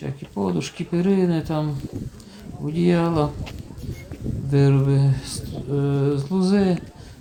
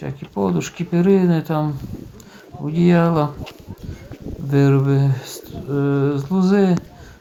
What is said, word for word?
Всякі подушки, перини, там, одіяла, вироби з лози.